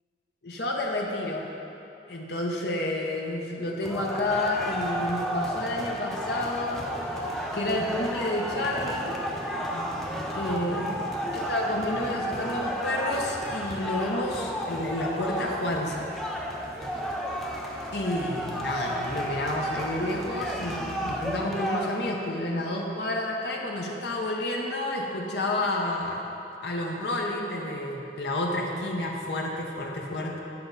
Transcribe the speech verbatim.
Yo de retiro, entonces lo tengo acá y me pasó el año pasado, que era el cumple de Charlie. Eh, yo estaba con mi novio sacando los perros y lo vemos en la puerta Juanza. Y nada, lo miramos ahí de lejos y juntamos con unos amigos que viven a dos cuadras de acá, y cuando yo estaba volviendo escuchaba a los Rolling desde la otra esquina, fuerte, fuerte, fuerte.